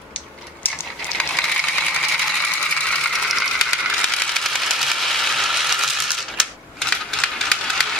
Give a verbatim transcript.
(no speech)